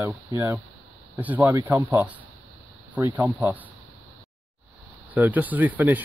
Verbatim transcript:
So, you know, this is why we compost, free compost. So just as we finish